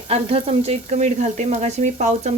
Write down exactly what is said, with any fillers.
अर्धा चमचा इतकं मीठ घालते. मगाशी मी पाव चमचा